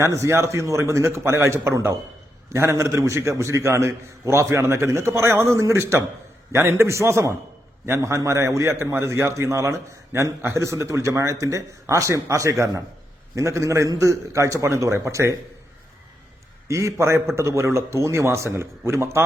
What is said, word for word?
ഞാൻ സിയാറത്ത് എന്ന് പറയുമ്പോൾ നിങ്ങൾക്ക് പല കാഴ്ചപ്പാടുണ്ടാവും. ഞാൻ അങ്ങനത്തെ ഒരു മുഷിക്ക മുഷിരിക്കാണ് ഖുറാഫിയാണെന്നൊക്കെ നിങ്ങൾക്ക് പറയാവുന്നത് നിങ്ങളുടെ ഇഷ്ടം. ഞാൻ എൻ്റെ വിശ്വാസമാണ്. ഞാൻ മഹാന്മാരായ ഔലിയാക്കന്മാരെ സിയാറത്ത് ചെയ്യുന്ന ആളാണ്. ഞാൻ അഹ്ലു സുന്നത്ത് വൽ ജമാഅത്തിന്റെ ആശയം ആശയക്കാരനാണ്. നിങ്ങൾക്ക് നിങ്ങളുടെ എന്ത് കാഴ്ചപ്പാടെന്ന് പറയാം. പക്ഷേ ഈ പറയപ്പെട്ടതുപോലെയുള്ള തോന്നിയവാസങ്ങൾക്ക് ഒരു മക്കാ